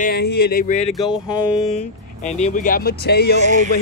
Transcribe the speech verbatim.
Down here, they ready to go home. And then we got Mateo over here.